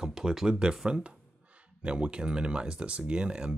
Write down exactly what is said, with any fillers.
completely different. Now we can minimize this again, and